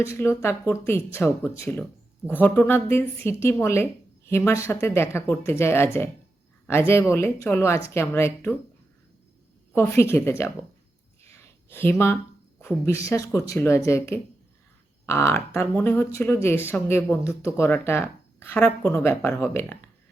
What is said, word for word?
ছিল, তার করতে ইচ্ছাও করছিল। ঘটনার দিন সিটি মলে হেমার সাথে দেখা করতে যায় অজয়। অজয় বলে, চলো আজকে আমরা একটু কফি খেতে যাব। হেমা খুব বিশ্বাস করছিল অজয়কে, আর তার মনে হচ্ছিল যে এর সঙ্গে বন্ধুত্ব করাটা খারাপ কোনো ব্যাপার হবে না।